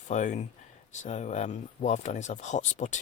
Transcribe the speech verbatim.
phone. So um, what I've done is I've hotspotted